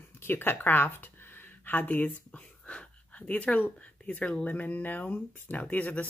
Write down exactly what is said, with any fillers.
Cute Cut Craft had these. These are these are lemon gnomes. No, these are the